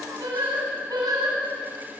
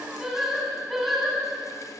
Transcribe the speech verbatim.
(no speech)